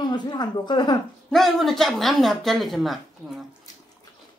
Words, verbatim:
是韩国个，那我那家不俺们家里什么？